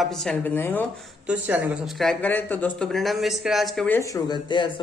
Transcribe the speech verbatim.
आप इस चैनल पर नए हो तो इस चैनल को सब्सक्राइब करें। तो दोस्तों बिना टाइम वेस्ट करें आज का वीडियो शुरू करते हैं।